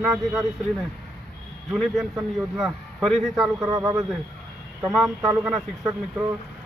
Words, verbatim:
અધિકારીશ્રીને જૂની પેન્શન યોજના ફરીથી ચાલુ કરવા બાબતે તમામ તાલુકાના શિક્ષક મિત્રો